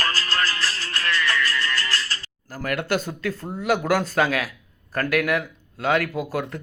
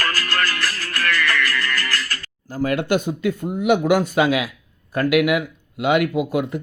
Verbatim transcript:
நம்ம இடத்த சுற்றி ஃபுல்லாக குடோன்ஸ் தாங்க. கண்டெய்னர் லாரி போக்குவரத்து